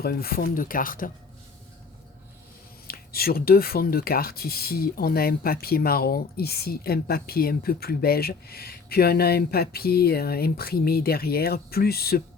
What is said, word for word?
un fond de carte. Sur deux fonds de cartes, ici on a un papier marron, ici un papier un peu plus beige, puis on a un papier euh, imprimé derrière, plus